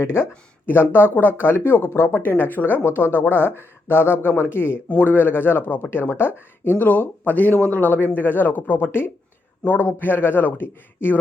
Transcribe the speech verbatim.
ఇదంతా కూడా కలిపి ఒక ప్రాపర్టీ అండి. యాక్చువల్గా మొత్తం అంతా కూడా దాదాపుగా మనకి మూడు వేల గజాల ప్రాపర్టీ అనమాట. ఇందులో పదిహేను వందల నలభై ఎనిమిది గజాలు ఒక ప్రాపర్టీ, నూట ముప్పై ఆరు గజాలు ఒకటి. ఈ